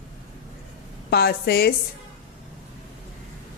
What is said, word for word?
passes